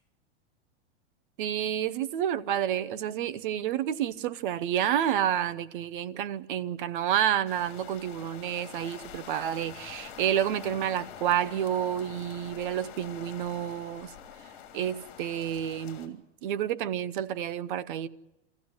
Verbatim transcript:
Sí, es que está súper padre. O sea, sí, sí, yo creo que sí surfearía, ah, de que iría en, can- en canoa nadando con tiburones, ahí súper padre. Eh, luego meterme al acuario y ver a los pingüinos. Este, y yo creo que también saltaría de un paracaídas.